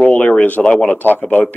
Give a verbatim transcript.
role areas that I want to talk about.